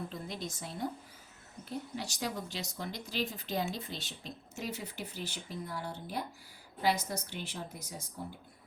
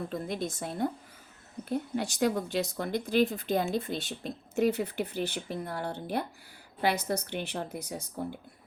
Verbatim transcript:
ఉంటుంది design. Okay, నచ్చితే book చేసుకోండి. త్రీ ఫిఫ్టీ అండి free shipping, three fifty free shipping all over India. ప్రైస్తో స్క్రీన్ షాట్ తీసేసుకోండి.